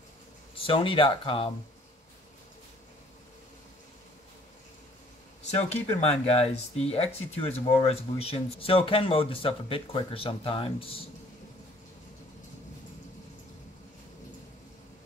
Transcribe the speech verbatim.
Sony dot com. So keep in mind, guys, the X Z two is a low resolution, so it can load this stuff a bit quicker sometimes.